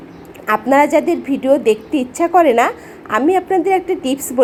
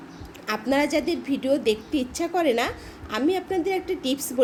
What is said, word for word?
আপনারা যাদের ভিডিও দেখতে ইচ্ছা করে না, আমি আপনাদের একটা টিপস